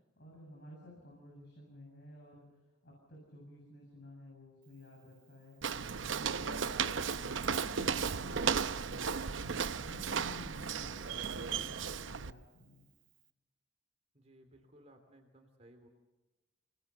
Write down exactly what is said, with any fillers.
और हमारे साथ कॉन्वर्सेशन में है, और अब तक जो भी उसने सुना है वो उसने याद रखा है। जी, बिल्कुल आपने एकदम सही बोला।